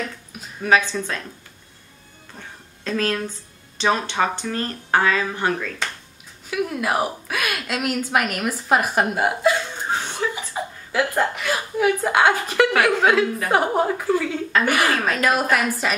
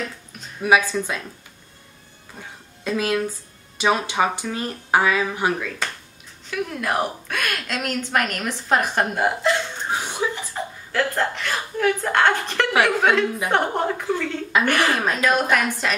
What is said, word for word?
Mexican slang. It means, don't talk to me, I'm hungry. No, it means my name is Farkhanda. What? That's a, that's an Afghan name, but it's so ugly. I'm getting my No offense to